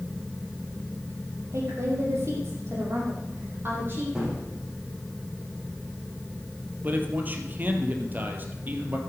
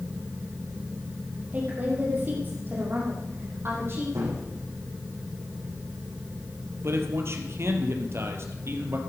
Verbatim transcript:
They cling to the seats, to the rumble, of the cheap. But if once you can be hypnotized, even by